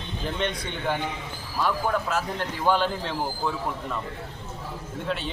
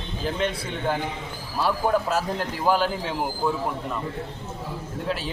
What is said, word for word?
ఎమ్మెల్సీలు కానీ మాకు కూడా ప్రాధాన్యత ఇవ్వాలని మేము కోరుకుంటున్నాము. ఎందుకంటే